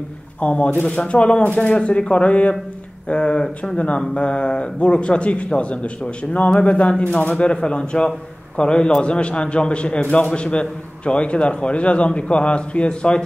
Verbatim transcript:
آماده باشن، چون حالا ممکنه یه سری کارهای چه میدونم بوروکراتیک لازم داشته باشه، نامه بدن، این نامه بره فلان جا، کارهای لازمش انجام بشه، ابلاغ بشه به جایی که در خارج از آمریکا هست، توی سایت